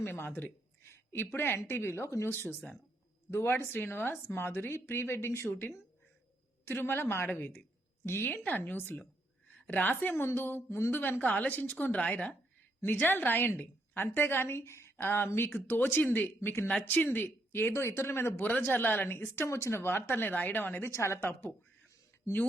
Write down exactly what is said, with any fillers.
మీ మాధురి. ఇప్పుడే ఎన్టీవీలో ఒక న్యూస్ చూశాను. Duvvada Srinivas Madhuri pre wedding shooting Tirumala మాడవీధి. ఏంటి ఆ న్యూస్లో? రాసే ముందు ముందు వెనక ఆలోచించుకొని రాయరా? నిజాలు రాయండి, అంతేగాని మీకు తోచింది, మీకు నచ్చింది ఏదో ఇతరుల మీద బురద జల్లాలని ఇష్టం వచ్చిన వార్తల్ని రాయడం అనేది చాలా తప్పు. న్యూస్